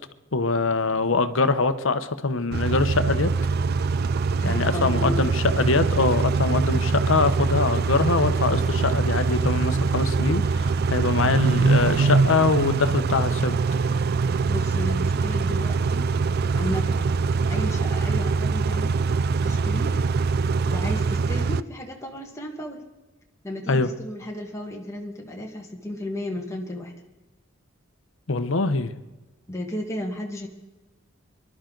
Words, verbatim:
و... وأجرها وأدفع قسطها من إيجار الشقة ديت. يعني أدفع اه مقدم الشقة ديت، اه أدفع مقدم الشقة، أخدها أجرها وأدفع قسط الشقة دي عادي كمان مثلا خمس سنين. هيبقى معايا ال- الشقة والدخل بتاعها ثابت. بس بالنسبة لي دلوقتي عامة أي شقة أي عقار أنت عايز تشتريه وعايز تستلم، في حاجات طبعا استلام فوري. لما تيجي أيوه. تستلم الحاجة الفوري أنت لازم تبقى دافع ستين في المية من قيمة الوحدة. والله. ده كده كده محدش